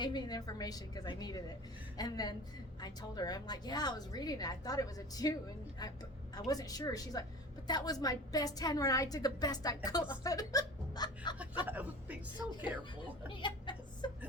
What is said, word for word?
gave me the information because I needed it. And then I told her, I'm like, yeah, I was reading it. I thought it was a two, and I, I wasn't sure. She's like, but that was my best handwriting. I did the best I could. I would be so careful. Yes.